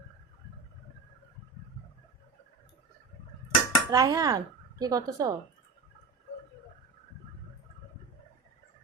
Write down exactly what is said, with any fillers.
রায়হান কি করতেছো?